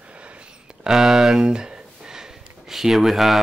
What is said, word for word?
And here we have